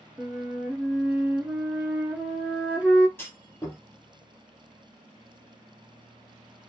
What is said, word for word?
(no speech)